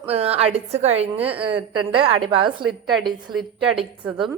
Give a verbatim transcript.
അടിച്ച് കഴിഞ്ഞിട്ടുണ്ട്. അടിഭാഗം സ്ലിറ്റ് അടി സ്ലിറ്റ് അടിച്ചതും